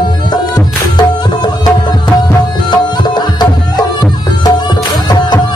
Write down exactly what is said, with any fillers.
(no speech)